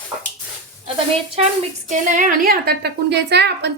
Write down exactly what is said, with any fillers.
आता मी छान मिक्स केलं आहे आणि हातात टाकून घ्यायचं आहे आपण